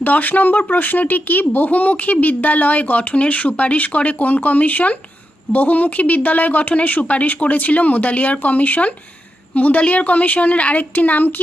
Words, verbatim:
দশ নম্বর প্রশ্নটি কি? বহুমুখী বিদ্যালয় গঠনের সুপারিশ করে কোন কমিশন? বহুমুখী বিদ্যালয় গঠনের সুপারিশ করেছিল মুদালিয়ার কমিশন। মুদালিয়ার কমিশনের আরেকটি নাম কি?